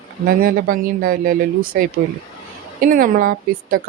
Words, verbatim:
അല്ലാതെ നല്ല ഭംഗി ഉണ്ടാവില്ലല്ലോ, ലൂസായി പോയില്ലേ. ഇനി നമ്മൾ ആ പിസ്ത